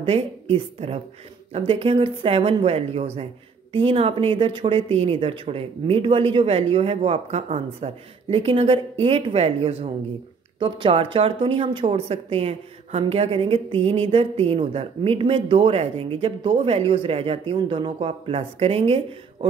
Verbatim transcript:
दे इस तरफ। अब देखें अगर सेवन वैल्यूज़ हैं, तीन आपने इधर छोड़े, तीन इधर छोड़े, मिड वाली जो वैल्यू है वो आपका आंसर। लेकिन अगर एट वैल्यूज़ होंगी तो अब चार चार तो नहीं हम छोड़ सकते हैं, हम क्या करेंगे, तीन इधर तीन उधर, मिड में दो रह जाएंगे। जब दो वैल्यूज़ रह जाती हैं उन दोनों को आप प्लस करेंगे और